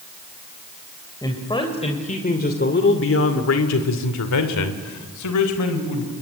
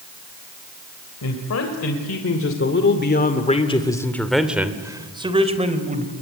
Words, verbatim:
In front and keeping just a little beyond the range of his intervention, Sir Richmond would